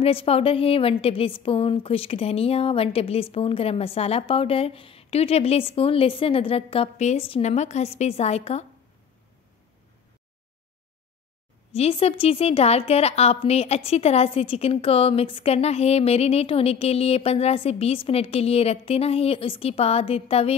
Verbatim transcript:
मिर्च पाउडर है one table spoon, खुश्क धनिया वन टेबल स्पून, गरम मसाला पाउडर टू टेबल स्पून, लहसुन अदरक का पेस्ट, नमक हस्बे जायका। ये सब चीज़ें डालकर आपने अच्छी तरह से चिकन को मिक्स करना है। मैरिनेट होने के लिए पंद्रह से बीस मिनट के लिए रख देना है। उसके बाद तवे